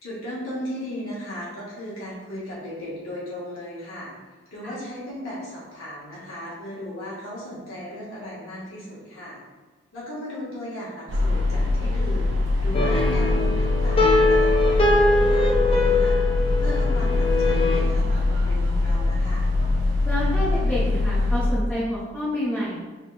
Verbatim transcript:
จุดเริ่มต้นที่ดีนะคะก็คือการคุยกับเด็กๆโดยตรงเลยค่ะหรือว่าใช้เป็นแบบสอบถามนะคะเพื่อดูว่าเขาสนใจเรื่องอะไรมากที่สุดค่ะแล้วก็มาดูตัวอย่างหลักสูตรจากที่อื่นหรือว่าการลงทักษะเพื่อเอามาปรับใช้ในจังหวะโรงเรียนของเรานะคะ แล้วถ้าเด็กๆนะคะเขาสนใจหัวข้อใหม่ๆ